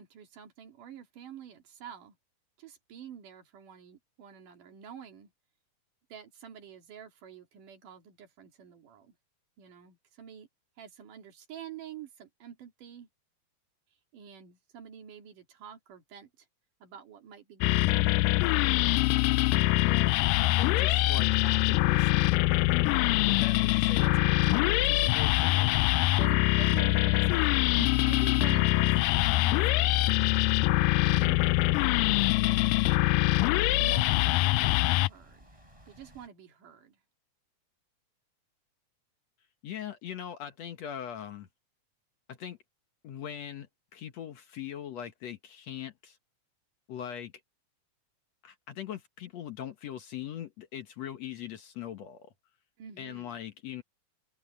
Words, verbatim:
through something, or your family itself, just being there for one, one another, knowing that somebody is there for you can make all the difference in the world. You know, somebody has some understanding, some empathy, and somebody maybe to talk or vent about what might be going You just want to be heard. Yeah, you know, I think um I think when people feel like they can't, like, I think when people don't feel seen, it's real easy to snowball. Mm-hmm. And like, you know,